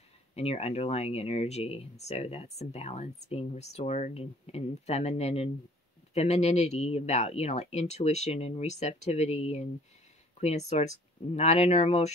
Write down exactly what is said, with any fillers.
and your underlying energy. And so that's some balance being restored, and, and feminine and femininity about, you know, like intuition and receptivity. And Queen of Swords, not in her emotion.